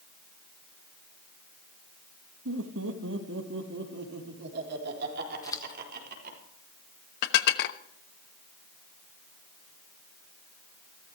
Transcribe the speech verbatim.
(no speech)